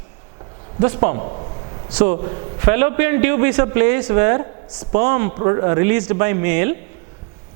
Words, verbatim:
the sperm. So fallopian tube is a place where sperm released by male